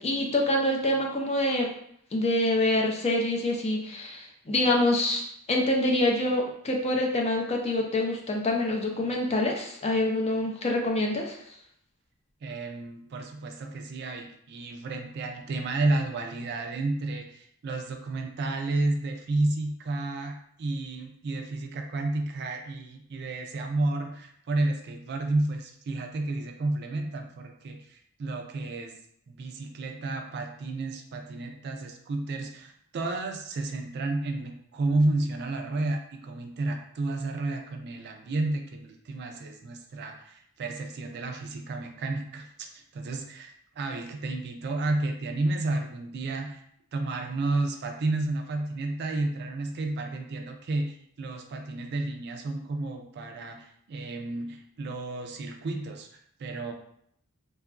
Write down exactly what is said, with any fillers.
Y tocando el tema como de, de ver series y así, digamos, entendería yo que por el tema educativo te gustan también los documentales. ¿Hay alguno que recomiendes? Em, por supuesto que sí hay. Y frente al tema de la dualidad entre los documentales de física y, y de física cuántica y, y de ese amor por el skateboarding, pues fíjate que sí se complementan porque lo que es bicicleta, patines, patinetas, scooters, todas se centran en cómo funciona la rueda y cómo interactúa esa rueda con el ambiente, que en últimas es nuestra percepción de la física mecánica. Entonces, Avi, te invito a que te animes a algún día tomar unos patines, una patineta y entrar en un skatepark. Entiendo que los patines de línea son como para em, los circuitos, pero